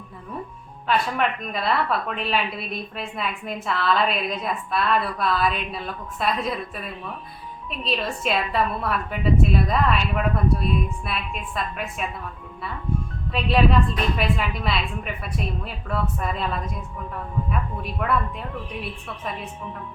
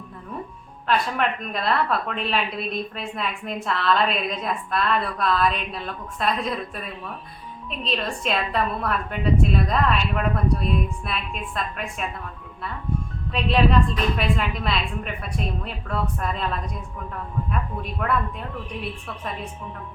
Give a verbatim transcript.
చేసుకుంటున్నాను. వర్షం పడుతుంది కదా, పకోడీ లాంటివి డీప్ ఫ్రై స్నాక్స్ నేను చాలా రేర్గా చేస్తాను. అది ఒక ఆరేడు నెలలకు ఒకసారి జరుగుతుందేమో. ఇంక ఈరోజు చేద్దాము, మా హస్బెండ్ వచ్చేలాగా ఆయన కూడా కొంచెం ఈ స్నాక్ చేసి సర్ప్రైజ్ చేద్దాం అనుకుంటున్నా. రెగ్యులర్గా అసలు డీప్ ఫ్రైస్ లాంటివి మ్యాక్సిమం ప్రిఫర్ చేయము, ఎప్పుడో ఒకసారి అలాగే చేసుకుంటాం అనమాట. పూరి కూడా అంతే, టూ త్రీ వీక్స్కి ఒకసారి చేసుకుంటాం.